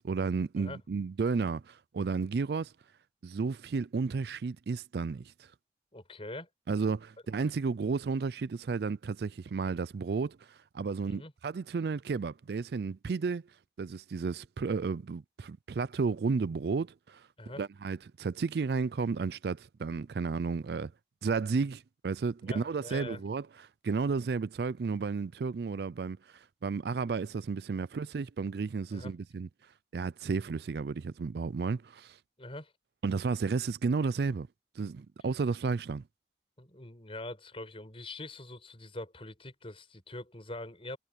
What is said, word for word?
oder ein, ja. ein Döner oder ein Gyros, so viel Unterschied ist da nicht. Okay. Also der einzige große Unterschied ist halt dann tatsächlich mal das Brot, aber so ein mhm. traditioneller Kebab, der ist in Pide, das ist dieses pl- äh, platte, runde Brot, wo dann halt Tzatziki reinkommt, anstatt dann, keine Ahnung, äh, Tzatziki, weißt du, ja, genau dasselbe ja, ja. Wort, genau dasselbe Zeug, nur bei den Türken oder beim, beim Araber ist das ein bisschen mehr flüssig, beim Griechen ist es ja. ein bisschen, ja, zähflüssiger, würde ich jetzt mal behaupten wollen. Ja. Und das war's, der Rest ist genau dasselbe, das, außer das Fleisch dann. Ja, das glaube ich. Und wie stehst du so zu dieser Politik, dass die Türken sagen, ja,